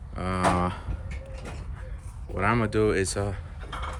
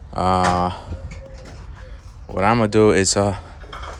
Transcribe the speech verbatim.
Uh, what I'm gonna do is uh,